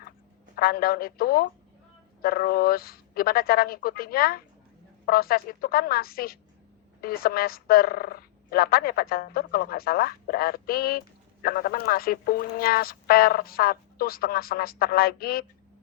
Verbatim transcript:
rundown itu. Terus gimana cara ngikutinnya? Proses itu kan masih di semester delapan ya Pak Catur kalau nggak salah. Berarti teman-teman masih punya spare satu setengah semester lagi